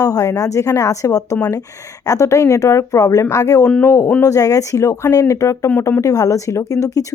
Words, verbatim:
হয় না, যেখানে আছে বর্তমানে এতটাই নেটওয়ার্ক প্রবলেম। আগে অন্য অন্য জায়গায় ছিল, ওখানে নেটওয়ার্কটা মোটামুটি ভালো ছিল, কিন্তু কিছু